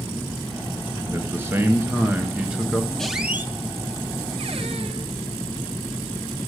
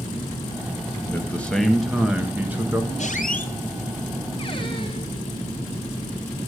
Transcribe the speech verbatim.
At the same time, he took up